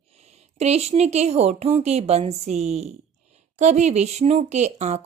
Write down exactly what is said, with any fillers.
कृष्ण के होठों की बंसी, कभी विष्णु के आंखों